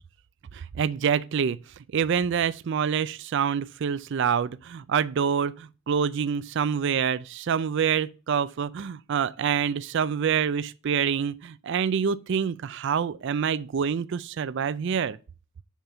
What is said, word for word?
Exactly. Even the smallest sound feels loud. A door closing somewhere, somewhere cough, uh, and somewhere whispering, and you think, how am I going to survive here?